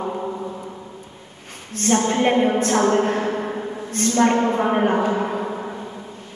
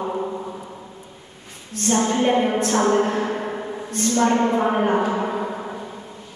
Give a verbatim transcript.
za plemion całych zmarnowane lata.